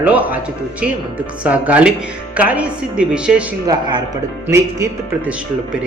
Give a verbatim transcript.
లో ఆచితూచి ముందుకు సాగాలి. కార్యసిద్ధి విశేషంగా ఏర్పడుతుంది. కీర్తి ప్రతిష్టలు పెరిగి